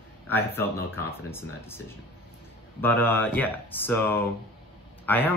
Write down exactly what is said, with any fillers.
I felt no confidence in that decision. But uh, yeah, so I am